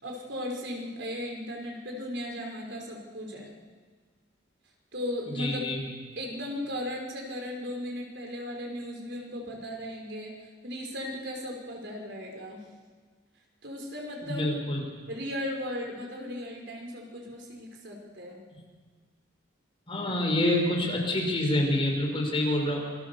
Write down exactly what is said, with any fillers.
Of course internet पे दुनिया जहाँ का सब कुछ है। तो जी मतलब जी एकदम करंट से करंट दो मिनट पहले वाले न्यूज़ भी उनको पता रहेंगे, रीसेंट का सब पता रहेगा। तो उससे बिल्कुल। मतलब रियल वर्ल्ड मतलब रियल टाइम सब कुछ वो सीख सकते हैं। हाँ, ये कुछ अच्छी चीज़ें भी हैं, बिल्कुल सही बोल रहे हो।